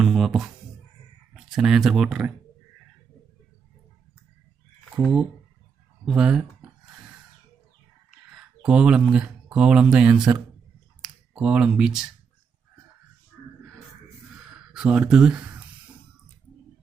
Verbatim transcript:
பண்ணுங்க பார்ப்போம். சரி, நான் ஆன்சர் போட்டுறேன். கோ வ கோவளம்ங்க. கோவளம் தான் ஆன்சர். கோவளம் பீச். ஸோ அடுத்தது